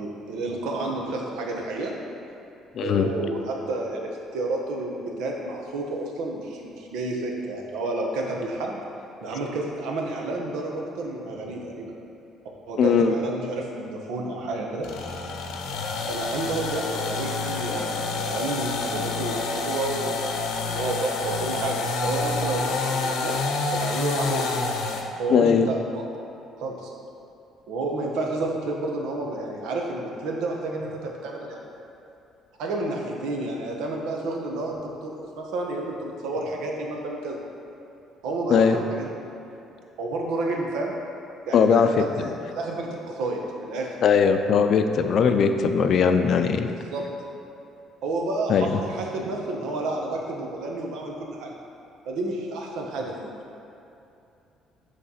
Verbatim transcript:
الإلقاء عنه بتاخد حاجة نهائية، وحتى يعني اختياراته بتاعت مع صوته أصلا مش مش جاي سكة. يعني هو لو كتب لحد ده عمل كذا عمل إعلان ضرب أكتر من أغانيه تقريبا. هو كتب إعلان مش عارف ميكروفون أو حاجة كده، الإعلان ضرب يعني وهو ما ينفعش يظهر في الكليب برضه ان هو يعني عارف ان الكليب ده محتاج ان انت بتعمل حاجه من ناحيتين. يعني هتعمل بقى شغل اللي هو انت بترقص مثلا، يا اما انت بتصور حاجات، يا اما بتعمل كذا. هو بقى ايوه هو برضه راجل فاهم هو يعني، بيعرف يكتب. في الاخر بيكتب قصايد في الاخر ايوه هو بيكتب، الراجل بيكتب ما بيعمل يعني ايه. بالظبط. هو بقى ايوه اصلا حاسب نفسه ان هو لا انا بكتب وبغني وبعمل كل حاجه، فدي مش احسن حاجه.